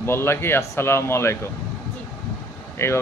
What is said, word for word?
বললা কি আসসালামু আলাইকুম।